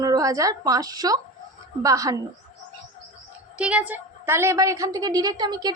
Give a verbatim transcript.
পনেরো হাজার পাঁচশো বাহান্ন। ঠিক আছে, তাহলে এবার এখান থেকে ডিরেক্ট আমি কেটে